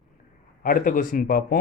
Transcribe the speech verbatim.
அடுத்த கொஸ்டின் பார்ப்போம்.